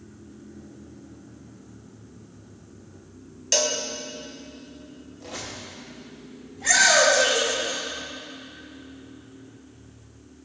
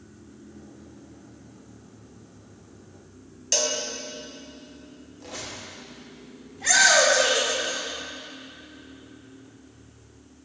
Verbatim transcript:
Oh, J C!